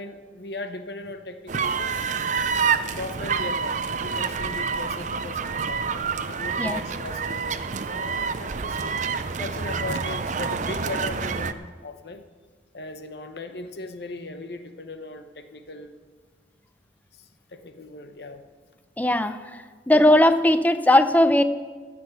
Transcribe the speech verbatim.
We are dependent on technical software. Yes. Offline, as in online, it is very heavily dependent on technical technical world. Yeah. Yeah, the role of teachers also varies